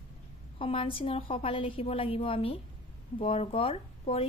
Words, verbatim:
সমান চিনৰ সফালে লিখিব লাগিব আমি বৰ্গৰ